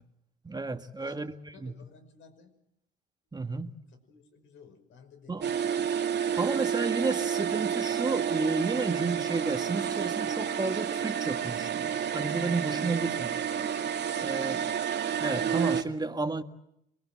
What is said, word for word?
Evet, öyle bir şey. Tabii, öğrenciler de Hı hı. katılırsa güzel olur. Ben de A deneyeceğim. ama mesela yine sıkıntı şu, eee, yine gün şeyde, sınıf içerisinde çok fazla Türkçe konuşuluyor. Hani bu benim hoşuma gitmiyor. Eee, evet, tamam şimdi ama